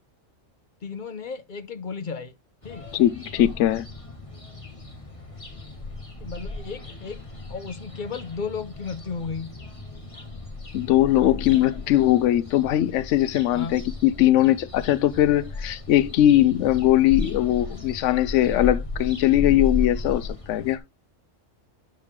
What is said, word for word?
तीनों ने एक एक गोली चलाई। ठीक ठीक ठीक है। मतलब एक एक और उसमें केवल दो लोग की मृत्यु हो गई। दो लोगों की मृत्यु हो गई तो भाई ऐसे जैसे मानते हाँ हैं कि, कि तीनों ने च... अच्छा तो फिर एक की गोली वो निशाने से अलग कहीं चली गई होगी, ऐसा हो सकता है क्या?